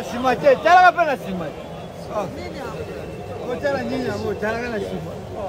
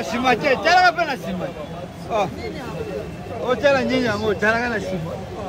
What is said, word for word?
Simate, tala pena simate. Oh. O tala nyinyi ngo tala kana simate.